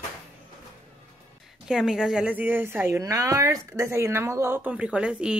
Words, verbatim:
Que amigas, ya les di de desayunar. Desayunamos huevo con frijoles y